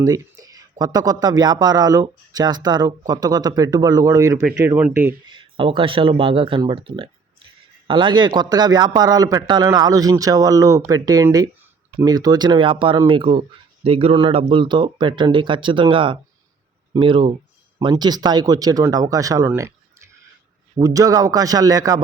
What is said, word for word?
ఉంది. కొత్త కొత్త వ్యాపారాలు చేస్తారు, కొత్త కొత్త పెట్టుబడులు కూడా వీరు పెట్టేటువంటి అవకాశాలు బాగా కనబడుతున్నాయి. అలాగే కొత్తగా వ్యాపారాలు పెట్టాలని ఆలోచించే వాళ్ళు పెట్టేయండి. మీకు తోచిన వ్యాపారం మీకు దగ్గరున్న డబ్బులతో పెట్టండి. ఖచ్చితంగా మీరు మంచి స్థాయికి వచ్చేటువంటి అవకాశాలు ఉన్నాయి. ఉద్యోగ అవకాశాలు లేక